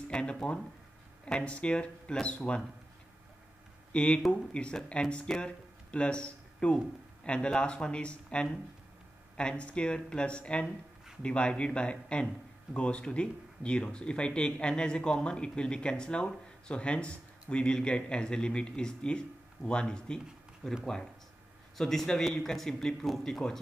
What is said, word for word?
n upon n square plus one. A two is n square plus two, and the last one is n n square plus n divided by n goes to the zero. So if I take n as a common, it will be cancelled out. So hence we will get as the limit is is one is the required. So this is the way you can simply prove the Cauchy